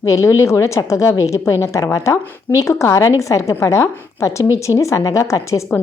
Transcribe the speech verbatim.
వెల్లుల్లి కూడా చక్కగా వేగిపోయిన తర్వాత మీకు కారానికి సరిపడా పచ్చిమిర్చిని సన్నగా కట్ చేసుకొని